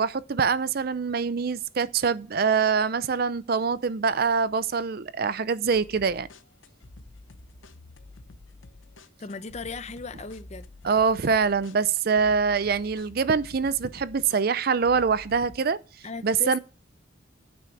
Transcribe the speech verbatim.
واحط بقى مثلا مايونيز، كاتشب، آه مثلا طماطم بقى، بصل، آه حاجات زي كده يعني. طب ما دي طريقة حلوة قوي بجد. اه فعلا، بس آه يعني الجبن في ناس بتحب تسيحها اللي هو لوحدها كده. انا كنت بس انا لسه